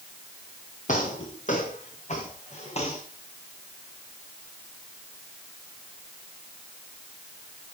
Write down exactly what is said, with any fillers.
(no speech)